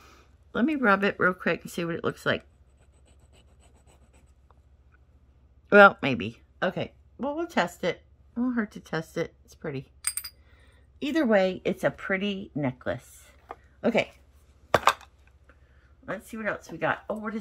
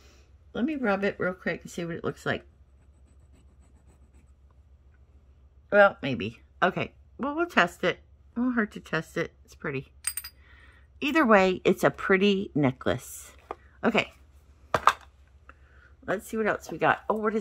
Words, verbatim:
Let me rub it real quick and see what it looks like. Well, maybe. Okay. Well, we'll test it. It won't hurt to test it. It's pretty. Either way, it's a pretty necklace. Okay. Let's see what else we got. Oh, what is